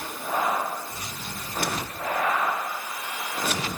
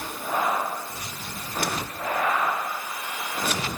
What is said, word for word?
(no speech)